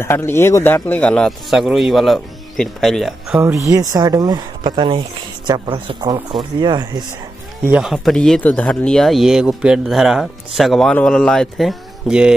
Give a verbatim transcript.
धार एगो धार लेगा ना तो सगरो ये वाला फिर फैल जा। और ये साइड में पता नहीं चपड़ा से कौन खोल दिया है इसे। यहाँ पर ये तो धर लिया, ये एगो पेड़ धरा, सागवान वाला लाए थे ये।